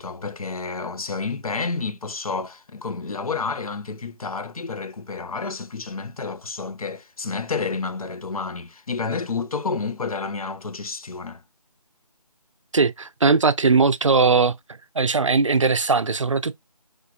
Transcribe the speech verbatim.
perché ho se ho impegni posso com lavorare anche più tardi per recuperare o semplicemente la posso anche smettere e rimandare domani. Dipende tutto comunque dalla mia autogestione. Sì, no, infatti è molto, eh, diciamo, è in- è interessante, soprattutto.